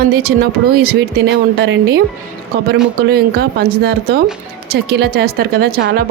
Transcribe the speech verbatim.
మంది చిన్నప్పుడు ఈ స్వీట్ తినే ఉంటారండి. కొబ్బరి ముక్కలు ఇంకా పంచదారతో చక్కీలా చేస్తారు కదా, చాలా